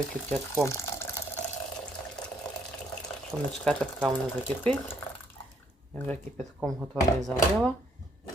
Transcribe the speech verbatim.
кип'ятком, що не чекати, поки воно закипить. Я вже кип'ятком готовий залила.